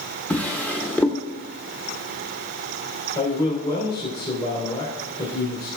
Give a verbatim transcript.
I will well should survive, right?